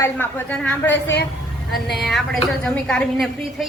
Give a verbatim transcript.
મોબાઈલમાં ભજન સાંભળે છે અને આપણે જો જમી કાઢીને ફ્રી થઈ